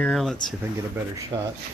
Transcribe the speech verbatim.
Here, let's see if I can get a better shot.